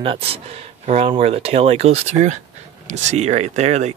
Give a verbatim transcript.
nuts around where the tail light goes through. You can see right there, they